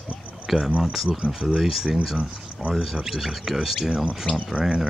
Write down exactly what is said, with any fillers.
Go amongst looking for these things, and I just have to just go stand on the front veranda